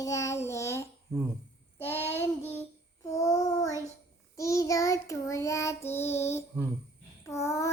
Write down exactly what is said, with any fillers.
Hmm. Dandy, boy, did not do that. Hmm.